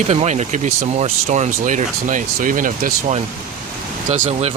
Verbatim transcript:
Keep in mind there could be some more storms later tonight, so even if this one doesn't live